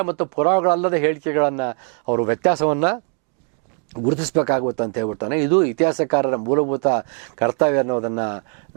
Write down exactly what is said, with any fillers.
ಮತ್ತು ಪುರಾವೆಗಳಲ್ಲದ ಹೇಳಿಕೆಗಳನ್ನು ಅವರು ವ್ಯತ್ಯಾಸವನ್ನು ಗುರುತಿಸಬೇಕಾಗುತ್ತೆ ಅಂತ ಹೇಳ್ಬಿಡ್ತಾನೆ. ಇದು ಇತಿಹಾಸಕಾರರ ಮೂಲಭೂತ ಕರ್ತವ್ಯ ಅನ್ನೋದನ್ನು